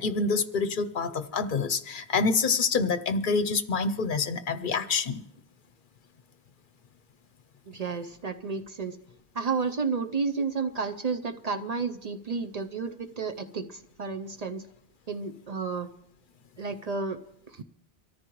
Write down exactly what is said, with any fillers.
even the spiritual path of others, and it's a system that encourages mindfulness in every action. Yes, that makes sense. I have also noticed in some cultures that karma is deeply interviewed with uh, ethics. For instance, in uh, like uh,